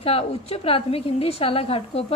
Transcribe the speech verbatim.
का उच्च प्राथमिक हिंदी शाला घाटकोपर